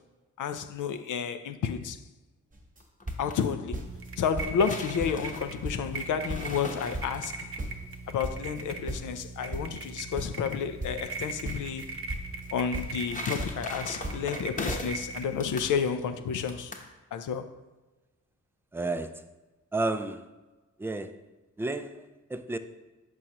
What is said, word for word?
has no uh, input outwardly. So I would love to hear your own contribution regarding what I asked about learned helplessness. I want you to discuss probably uh, extensively on the topic I asked, learned helplessness, and then also share your own contributions as well. All right. Um. Yeah. Learned helplessness